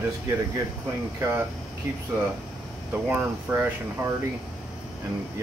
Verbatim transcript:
Just get a good clean cut, keeps the, the worm fresh and hearty, and